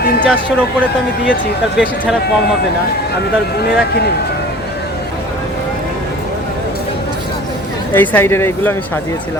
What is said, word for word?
তিন চারশোর ওপরে তো আমি দিয়েছি, তার বেশি ছাড়া কম হবে না, আমি তার গুনে রাখিনি। এই সাইডের এইগুলো আমি সাজিয়েছিলাম।